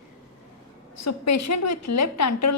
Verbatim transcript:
So patient with left antral